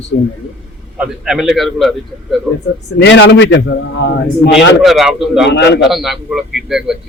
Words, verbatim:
అది ఎమ్మెల్యే గారు కూడా అది చెప్పారు, నేను అనుభవించాను సార్. నాకు కూడా ఫీడ్బ్యాక్ వచ్చింది.